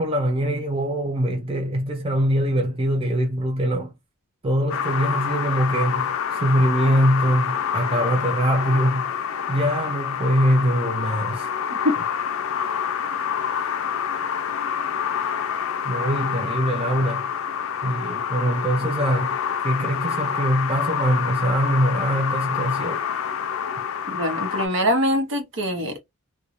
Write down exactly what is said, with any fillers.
por la mañana y dije, oh, me- este, este será un día divertido que yo disfrute, no. Todos estos días han sido como que sufrimiento, acábate rápido, ya no puedo más. Muy terrible, Laura. Y, pero entonces, ah, ¿qué crees que es el primer paso para empezar a mejorar esta situación? Bueno, primeramente que